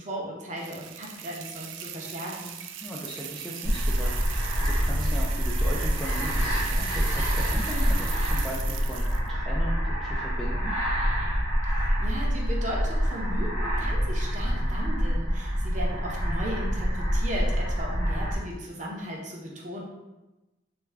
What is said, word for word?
Vorurteile und Abgrenzung zu verstärken. Ja, das hätte ich jetzt nicht gedacht. Du kannst ja auch die Bedeutung von Liebe verändern, zum Beispiel von Trennung zu verbinden. Ja, die Bedeutung von Mythen kann sich stark wandeln. Sie werden oft neu interpretiert, etwa um Werte wie Zusammenhalt zu betonen.